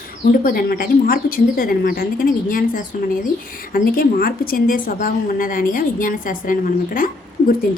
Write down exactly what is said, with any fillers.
ఉండిపోదు అనమాట, అది మార్పు చెందుతుంది అనమాట. అందుకని విజ్ఞాన శాస్త్రం అనేది అందుకే మార్పు చెందే స్వభావం ఉన్నదానిగా విజ్ఞాన శాస్త్రాన్ని మనం ఇక్కడ గుర్తించాలి.